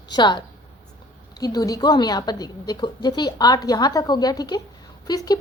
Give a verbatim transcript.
चार की दूरी को हम यहाँ पर देख देखो, जैसे आठ यहाँ तक हो गया, ठीक है, फिर इसके